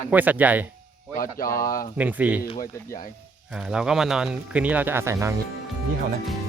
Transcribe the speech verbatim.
ห้วยสัตว์ใหญ่กจหนึ่งสี่ห้วยสัตว์ใหญ่อ่าเราก็มานอนคืนนี้เราจะอาศัยนอนนี้นี่เขานะ